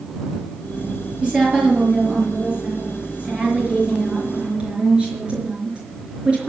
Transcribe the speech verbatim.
We set up an audio on both uh, sad, like gazing out onto the garden shade at night, which